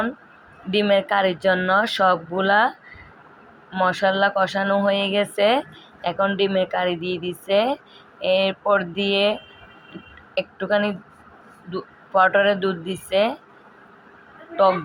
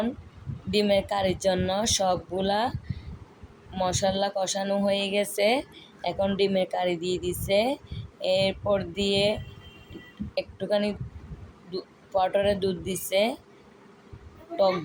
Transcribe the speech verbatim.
ডিমের কারির জন্য সবগুলা মশলা কষানো হয়ে গেছে। এখন ডিমের কারি দিয়ে দিছে। এরপর দিয়ে একটুখানি পাউডারের দুধ দিছে, টক